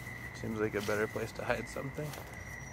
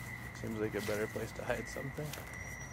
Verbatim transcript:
Seems like a better place to hide something.